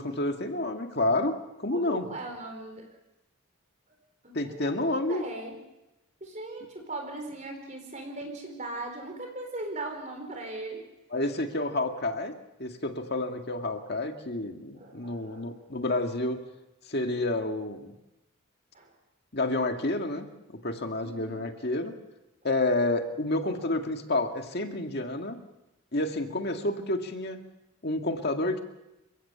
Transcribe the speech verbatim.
computadores têm nome, claro. Como não? Qual é o nome? Tem que ter Não nome. tem. Gente, o pobrezinho aqui sem identidade. Eu nunca pensei em dar um nome pra ele. Esse aqui é o Hawkeye. Esse que eu tô falando aqui é o Hawkeye, que no, no, no Brasil seria o Gavião Arqueiro, né? O personagem Gavião Arqueiro. É, o meu computador principal é sempre Indiana. E assim, começou porque eu tinha um computador